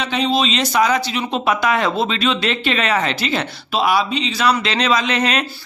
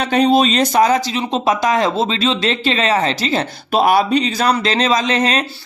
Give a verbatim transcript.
कहीं वो ये सारा चीज उनको पता है, वो वीडियो देख के गया है, ठीक है। तो आप भी एग्जाम देने वाले हैं,